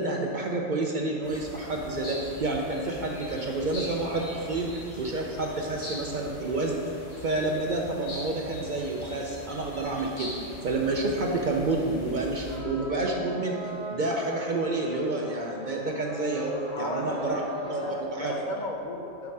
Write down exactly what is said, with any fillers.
ده هتبقى حاجه كويسه ليه ان هو يسمع حد زي ده. يعني كان في حد كان شافه زي مثلا واحد تخين وشاف حد خس مثلا في الوزن، فلما ده طبعا هو ده كان زيه وخس انا اقدر اعمل كده، فلما يشوف حد كان مدمن وبقى مش وما بقاش مدمن ده حاجه حلوه ليه اللي هو يعني ده, ده كان زيه يعني انا اقدر اعمل